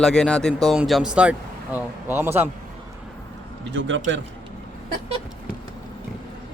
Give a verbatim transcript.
Lagay natin tong jump start. Oh, baka mo Sam. Videographer.